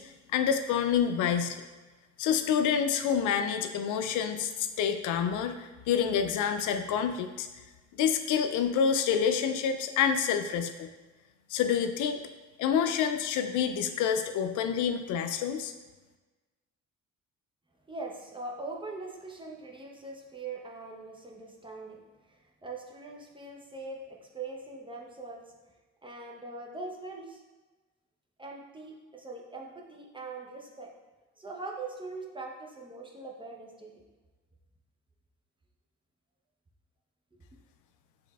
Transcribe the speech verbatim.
and responding wisely. So, students who manage emotions stay calmer during exams and conflicts. This skill improves relationships and self respect. So, do you think emotions should be discussed openly in classrooms? Yes, uh, open discussion reduces fear and misunderstanding. Uh, students feel safe expressing themselves, and uh, this builds empty, sorry, empathy and respect. So, how can students practice emotional awareness daily?